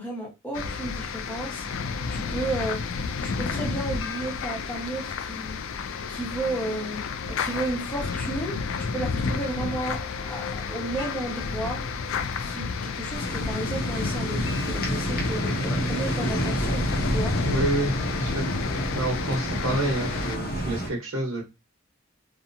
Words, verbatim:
vraiment aucune différence. Tu peux, euh, tu peux très bien oublier ta, ta montre qui, qui, vaut, euh, qui vaut une fortune. Tu peux la retrouver vraiment euh, au même endroit. C'est quelque chose que par exemple dans les salles de je sais que tu as pas attention pour toi. Oui, oui. Bah, en France c'est pareil. Hein. Tu laisses quelque chose.